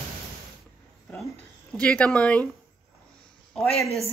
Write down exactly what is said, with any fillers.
Pronto. Diga, mãe. Olha, meus